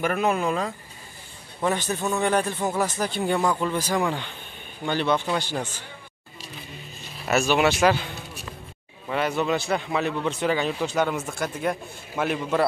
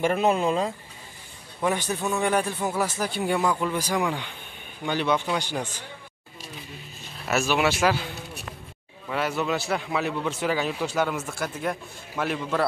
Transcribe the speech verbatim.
bir nol nol ha. Mana shu telefon nomerlarga telefon qilasizlar, kimga ma'qul bo'lsa mana. Malibu avtomashinasi. Aziz obunachilar, mana aziz obunachilar, Malibu bir so'ragan yurtdoshlarimiz diqqatiga Malibu bir